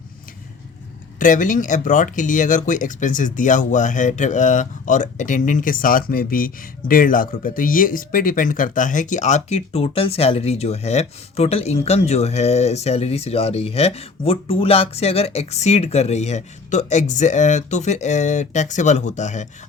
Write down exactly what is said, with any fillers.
Travelling abroad के लिए अगर कोई एक्सपेंसेस दिया हुआ है और अटेंडेंट के साथ में भी डेढ़ लाख रुपए, तो ये इस पे डिपेंड करता है कि आपकी टोटल सैलरी जो है, टोटल इनकम जो है सैलरी से जो आ रही है वो टू लाख से अगर एक्सीड कर रही है तो एग्ज तो फिर टैक्सेबल होता है।